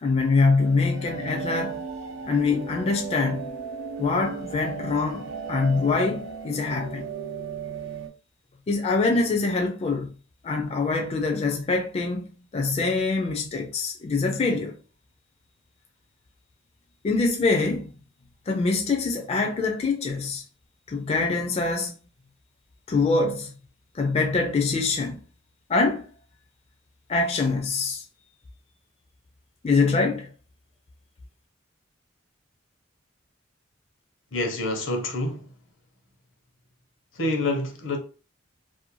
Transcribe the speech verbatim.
And when we have to make an error and we understand what went wrong and why is happened. His awareness is helpful and avoid to the respecting the same mistakes. It is a failure. In this way, the mistakes is act to the teachers to guidance us towards the better decision and actioners. Is it right? Yes, you are so true. See, let, let